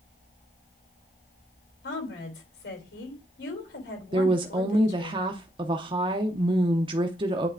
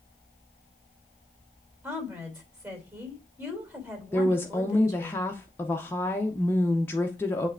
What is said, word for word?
"Comrades," said he, "you have had There was only the half of a high moon drifted